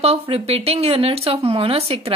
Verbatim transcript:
of repeating units of monosaccharide